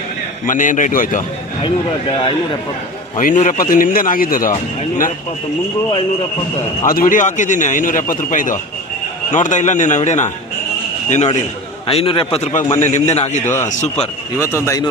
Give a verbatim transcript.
ಮೊನ್ನೆ ಏನು ರೇಟ್ ಹೋಯ್ತು? ಐನೂರ ಐನೂರ ಎಪ್ಪತ್ತು. ಐನೂರ ಎಪ್ಪತ್ತು ನಿಮ್ದೇನು ಆಗಿದ್ದದು? ಮುಂದು ಐನೂರ ಎಪ್ಪತ್ತು. ಅದು ವಿಡಿಯೋ ಹಾಕಿದ್ದೀನಿ ಐನೂರ ಎಪ್ಪತ್ತು ರೂಪಾಯಿದು. ನೋಡ್ತಾ ಇಲ್ಲ ನೀನು ವಿಡಿಯೋನಾ? ನೀನು ನೋಡಿ ಐನೂರ ಎಪ್ಪತ್ತು ರೂಪಾಯಿ ಮೊನ್ನೆ ನಿಮ್ದೇನು ಆಗಿದ್ದು. ಸೂಪರ್. ಇವತ್ತೊಂದು ಐನೂರು